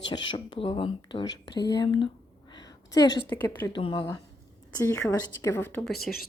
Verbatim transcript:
Щоб було вам дуже приємно. Це я щось таке придумала. Це їхала ж тільки в автобусі,